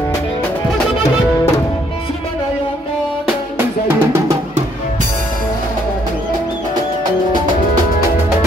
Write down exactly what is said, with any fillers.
(no speech)